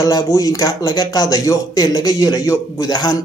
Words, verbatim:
tallaabooyinka laga qaadayo ee laga yeelayo guud ahaan